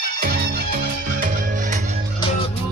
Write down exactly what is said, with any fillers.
(no speech)